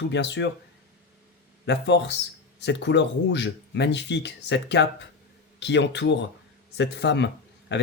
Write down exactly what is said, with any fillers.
tout bien sûr, la force, cette couleur rouge magnifique, cette cape qui entoure cette femme